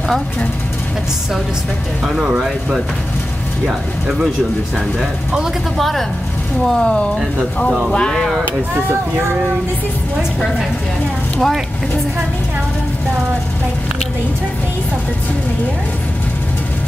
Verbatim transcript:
Okay. That's so descriptive. I know, right? But yeah, everyone should understand that. Oh, look at the bottom. Whoa. And the, oh, the wow. layer is oh, disappearing. No, this is working. It's perfect, yeah. yeah. Why? It's coming out of the, like, you know, the interface of the two layers.